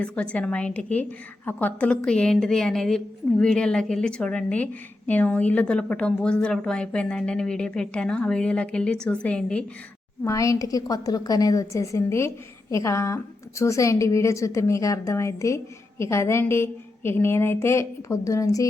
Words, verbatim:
తీసుకొచ్చాను మా ఇంటికి. ఆ కొత్త లుక్ ఏంటిది అనేది వీడియోలోకి వెళ్ళి చూడండి. నేను ఇల్లు దులపటం బూజు దులపటం అయిపోయిందండి అని వీడియో పెట్టాను. ఆ వీడియోలోకి వెళ్ళి చూసేయండి. మా ఇంటికి కొత్త లుక్ అనేది వచ్చేసింది. ఇక చూసేయండి, వీడియో చూస్తే మీకు అర్థమైద్ది. ఇక అదండి, ఇక నేనైతే పొద్దు నుంచి